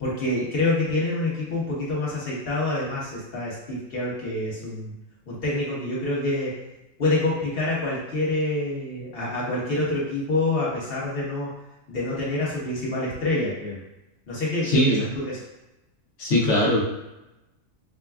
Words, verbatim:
porque creo que tienen un equipo un poquito más aceitado. Además está Steve Kerr, que es un, un técnico que yo creo que puede complicar a cualquier, eh, a, a cualquier otro equipo, a pesar de no, de no tener a su principal estrella, creo. No sé qué sí, piensas tú de eso. Sí, claro.